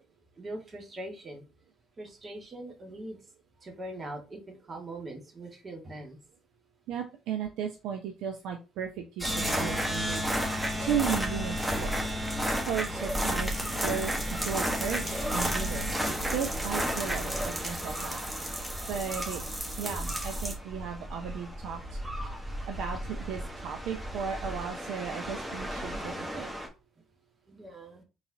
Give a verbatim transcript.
Build frustration. Frustration leads to burnout if it calm moments would feel tense. Yep, and at this point, it feels like perfect use of energy. Too many meals, efforts that might hurt, absorb hurt, and give it. Those isolated and focus. But yeah, I think we have already talked about this topic for a while, so I guess we should end it. Yeah.